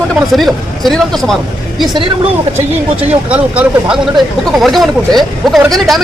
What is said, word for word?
అంటే మన శరీరం శరీరంతో సమానం. ఈ శరీరంలో ఒక చెయ్యి ఇంకో చెయ్యి ఒక కాలు ఒక కాలు ఒక భాగం ఉందంటే ఒక్కొక్క వర్గం అనుకుంటే ఒక వర్గాన్ని డ్యామేజ్